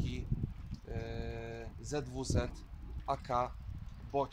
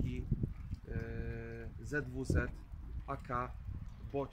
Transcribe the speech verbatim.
marki Z W Z A K